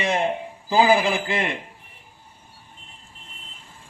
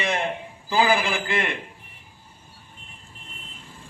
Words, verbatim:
தோழர்களுக்கு